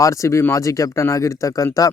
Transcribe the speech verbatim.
R C B ಮಾಜಿ captain ಆಗಿರ್ತಕ್ಕಂಥ